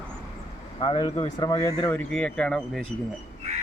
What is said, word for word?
ആളുകൾക്ക് വിശ്രമ കേന്ദ്രം ഒരുക്കുകയൊക്കെയാണ് ഉദ്ദേശിക്കുന്നത്.